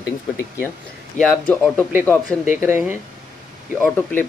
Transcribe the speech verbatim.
Settings पे टिक किया। या आप जो ऑटो प्ले का ऑप्शन देख रहे हैं, ये ऑटो प्ले